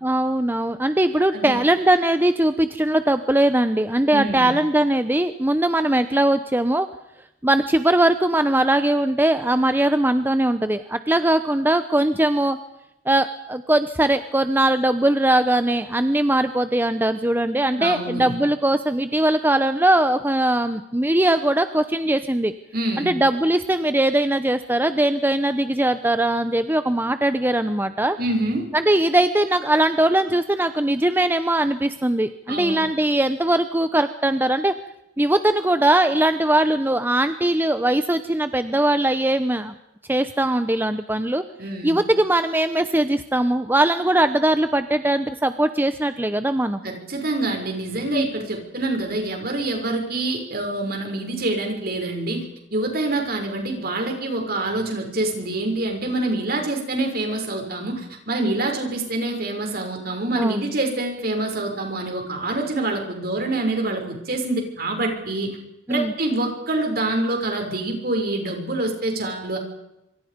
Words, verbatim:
అవునవును. అంటే ఇప్పుడు అది. టాలెంట్ అనేది చూపించడంలో తప్పు లేదండి. అంటే ఆ హ్మ్. టాలెంట్ అనేది ముందు మనం ఎట్లా వచ్చామో, మన చివరి వరకు మనం అలాగే ఉంటే ఆ మర్యాద మనతోనే ఉంటది. అట్లా గాకుండా కొంచెము ఆహ్, కొంచెం సరే కొన్నాళ్ళు డబ్బులు రాగానే అన్నీ మారిపోతాయి అంటారు చూడండి. అంటే అవును. డబ్బుల కోసం ఇటీవల కాలంలో ఒక మీడియా కూడా క్వెషన్ చేసింది. హ్మ్. అంటే డబ్బులిస్తే మీరేదైనా చేస్తారా? దేనికైనా దిగజారుతారా? అని చెప్పి ఒక మాట అడిగారనమాట. హుహు. అంటే ఇదైతే నాకు అలాంటోళ్ళని చూస్తే నాకు నిజమేనేమో అనిపిస్తుంది. అంటే అవును. ఇలాంటి ఎంతవరకు కరెక్ట్ అంటారు? అంటే యువతను కూడా ఇలాంటి వాళ్ళు ను ఆంటీలు వయసొచ్చిన పెద్దవాళ్ళయ్యే మ చేస్తా ఉంటే ఇలాంటి పనులు. హ్మ్. యువతకి మనం ఏం మెసేజ్ ఇస్తాము? వాళ్ళని కూడా అడ్డదారులు పట్టేటందుకు సపోర్ట్ చేసినట్లే గదా మనం. ఖచ్చితంగా అండి. నిజంగా హ్మ్. ఇక్కడ చెప్తున్నాను గదా! ఎవరు ఎవరికీ ఆహ్, మనం ఇది చేయడానికి లేదండి. యువతైనా కానివ్వండి, వాళ్ళకి ఒక ఆలోచనొచ్చేసింది. ఏంటి అంటే, మనం ఇలా చేస్తేనే ఫేమస్ అవుతాము. మనం ఇలా చూపిస్తేనే ఫేమస్ అవుతాము. మనం అవును. ఇది చేస్తేనే ఫేమస్ అవుతాము అనే ఒక ఆలోచన వాళ్ళకు ధోరణి అనేది వాళ్ళకొచ్చేసింది కాబట్టి, హ్మ్. ప్రతి ఒక్కళ్ళు దానిలోకి అలా దిగిపోయి డబ్బులొస్తే చాలు